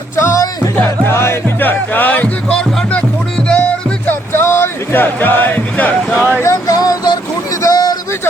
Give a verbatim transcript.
চাই বিচার চাই বিচার চাই কাণ্ডে খুনিদের বিচার চাই বিচার চাই বিচার চাই খুনিদের বিচার